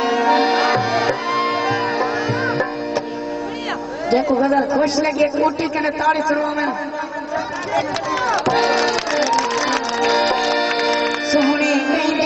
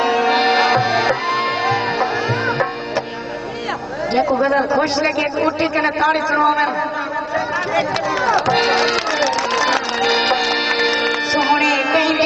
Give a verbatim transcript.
देखो बदल खुश लगे उठी के ताड़ी सुनो में सोहनी